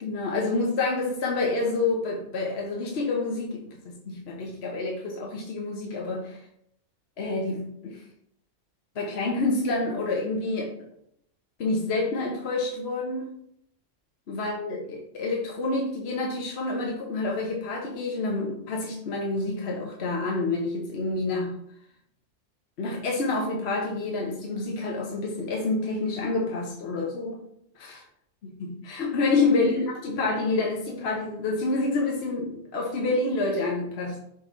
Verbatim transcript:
Genau, also muss sagen, das ist dann bei eher so bei bei also richtige Musik das ist nicht mehr richtig, aber Elektro ist auch richtige Musik, aber, äh, die bei Kleinkünstlern oder irgendwie bin ich seltener enttäuscht worden, weil E Elektronik, die gehen natürlich schon immer die gucken halt, auf welche Party gehe ich und dann passe ich meine Musik halt auch da an. Wenn ich jetzt irgendwie nach nach Essen auf 'ne Party gehe, dann ist die Musik halt auch so 'n bisschen essentechnisch angepasst oder so. Und wenn ich in Berlin auf die Party gehe, dann ist die Party da ist die Musik so 'n bisschen auf die Berlin-Leute angepasst.